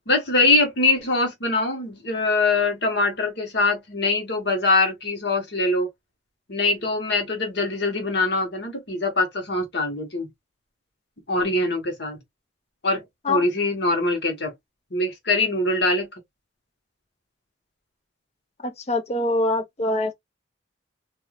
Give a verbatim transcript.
बस वही अपनी सॉस बनाओ, अ, टमाटर के साथ, नहीं तो बाजार की सॉस ले लो। नहीं तो मैं तो जब जल्दी जल्दी बनाना होता है ना, तो पिज्जा पास्ता सॉस डाल देती हूँ ऑरिगेनो के साथ, और हाँ। थोड़ी सी नॉर्मल केचप, मिक्स करी, नूडल डाले ख- अच्छा, तो आप